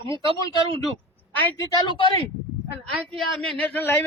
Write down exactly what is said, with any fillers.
હું કબૂલ કરું છું. અહીંથી ચાલુ કરી અને અહીંથી આ મેં નેશનલ હાઈવે